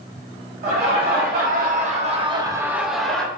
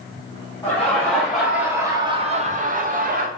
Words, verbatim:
(no speech)